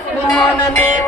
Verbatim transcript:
Good morning.